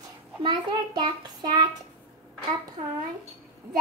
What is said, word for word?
Mother Duck sat upon